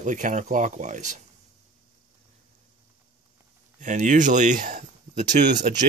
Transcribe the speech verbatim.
counterclockwise. And usually the tooth adjacent